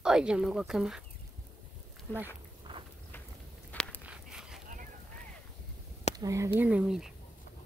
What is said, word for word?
Hoy ya me voy a quemar. Vale. Allá viene, mire.